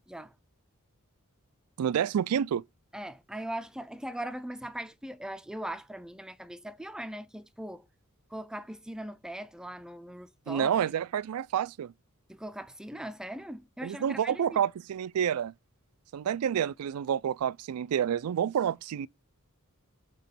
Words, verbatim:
Já. No décimo quinto? É, aí eu acho que, é que agora vai começar a parte pior. Eu acho, eu acho, pra mim, na minha cabeça, é pior, né? Que é, tipo, colocar a piscina no teto, lá no, no rooftop. Não, mas era a parte mais fácil. De colocar piscina? Sério? Eu eles não vão colocar difícil. Uma piscina inteira. Você não tá entendendo que eles não vão colocar uma piscina inteira. Eles não vão pôr uma piscina.